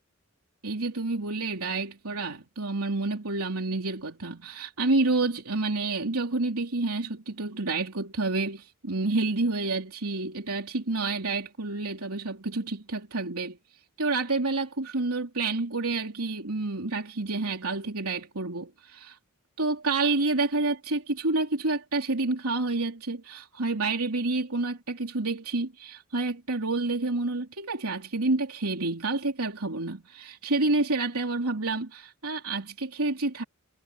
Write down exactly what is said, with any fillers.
এই যে তুমি বললে ডায়েট করা, তো আমার মনে পড়লো আমার নিজের কথা। আমি রোজ মানে যখনই দেখি হ্যাঁ সত্যি তো একটু ডায়েট করতে হবে, হেলদি হয়ে যাচ্ছি, এটা ঠিক নয়, ডায়েট করলে তবে সব কিছু ঠিকঠাক থাকবে, তো রাতের বেলা খুব সুন্দর প্ল্যান করে আর কি উম, রাখি যে হ্যাঁ কাল থেকে ডায়েট করব। তো কাল গিয়ে দেখা যাচ্ছে কিছু না কিছু একটা সেদিন খাওয়া হয়ে যাচ্ছে। হয় বাইরে বেরিয়ে কোনো একটা কিছু দেখছি, হয় একটা রোল দেখে মনে হলো ঠিক আছে আজকে দিনটা খেয়ে নিই, কাল থেকে আর খাবো না। সেদিন এসে রাতে আবার ভাবলাম "আহ, আজকে খেয়েছি,